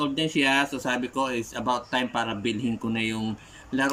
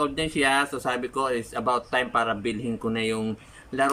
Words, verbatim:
din siya, so sabi ko it's about time para bilhin ko na yung laro